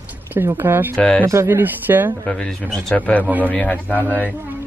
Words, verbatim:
Cześć Łukasz. Cześć. Naprawiliście? Naprawiliśmy przyczepę, mogą jechać dalej.